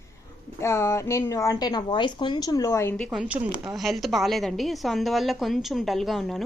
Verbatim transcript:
నేను అంటే నా వాయిస్ కొంచెం లో అయింది, కొంచెం హెల్త్ బాగాలేదండి, సో అందువల్ల కొంచెం డల్గా ఉన్నాను.